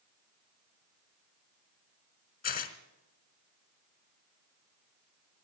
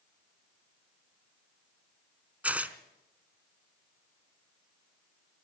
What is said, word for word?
(no speech)